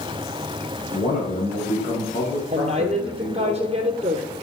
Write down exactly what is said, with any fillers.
One of them will become public property. And neither did the guys who get it dirty.